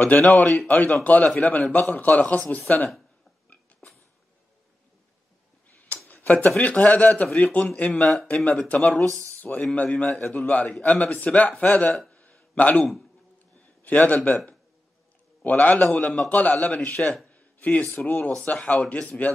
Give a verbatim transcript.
والدينوري أيضا قال في لبن البقر قال خصب السنة. فالتفريق هذا تفريق إما, إما بالتمرس وإما بما يدل عليه. أما بالسباع فهذا معلوم في هذا الباب، ولعله لما قال عن لبن الشاه فيه السرور والصحة والجسم في هذا